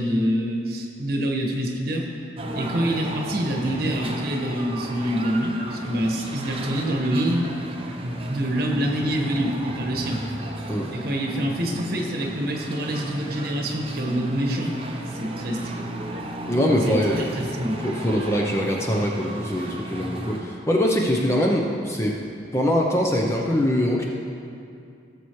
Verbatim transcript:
de, de là où il y a tous les speeders. Et quand il est reparti, il a demandé à rentrer dans son ami, parce que bah, il s'est retourné dans le monde de là où l'araignée est venue, pas le sien. Et quand il fait un face-to-face avec le Miles Morales de notre génération qui est en mode méchant, c'est très stylé. Non, mais faudrait, faudrait, faudrait que je regarde ça, ouais, pour le coup, ce truc que j'aime beaucoup. Moi, le bas, c'est que Spider-Man, pendant un temps, ça a été un peu le héros